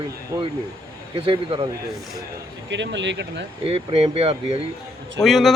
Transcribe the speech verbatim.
ਕੋਈ ਨਹੀਂ ਕਿਸੇ ਵੀ ਤਰ੍ਹਾਂ ਦੀ ਕੋਈ। ਕਿਹੜੇ ਮਹੱਲੇ ਘਟਨਾ ਇਹ ਪ੍ਰੇਮ ਵਿਹਾਰ ਦੀ ਹੈ ਜੀ ਕੋਈ ਉਹਨਾਂ